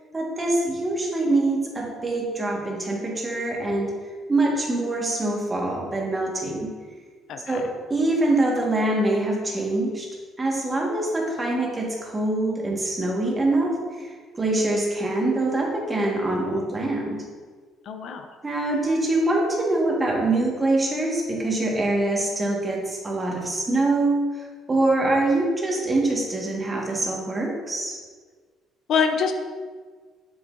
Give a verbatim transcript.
But this usually needs a big drop in temperature and much more snowfall than melting. So Okay. even though the land may have changed, as long as the climate gets cold and snowy enough, glaciers can build up again on old land. Oh, wow. Now, did you want to know about new glaciers because your area still gets a lot of snow? Or are you just interested in how this all works? Well, I'm just